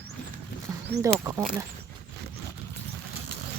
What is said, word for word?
ดอกก็ออกแล้ว